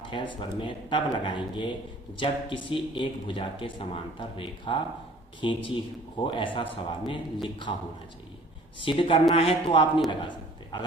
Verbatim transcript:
है स्वर में तब लगाएंगे जब किसी एक भुजा के समांतर रेखा खींची हो, ऐसा सवाल में लिखा होना चाहिए। सिद्ध करना है तो आप नहीं लगा सकते।